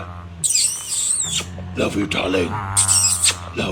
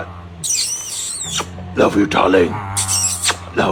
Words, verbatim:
Love you, darling.